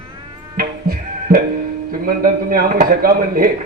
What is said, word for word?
तुम्ही म्हणता तुम्ही आमुष्य का म्हणले